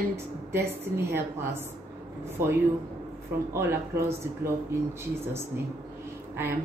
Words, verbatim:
and destiny helpers for you from all across the globe in Jesus' name. I am